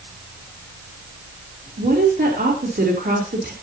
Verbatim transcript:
What is that opposite across the t-